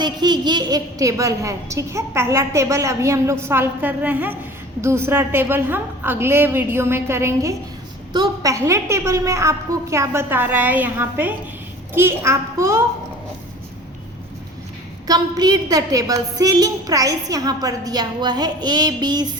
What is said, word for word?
देखिए ये एक टेबल है, ठीक है। पहला टेबल अभी हम लोग सॉल्व कर रहे हैं, दूसरा टेबल हम अगले वीडियो में करेंगे। तो पहले टेबल में आपको क्या बता रहा है यहाँ पे कि आपको complete the table, selling price यहाँ पर दिया हुआ है ए बी